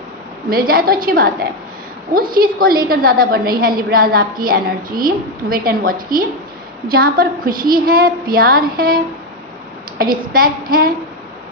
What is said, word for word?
मिल जाए तो अच्छी बात है। उस चीज़ को लेकर ज़्यादा बढ़ रही है लिब्राज आपकी एनर्जी वेट एंड वॉच की, जहाँ पर खुशी है, प्यार है, रिस्पेक्ट है,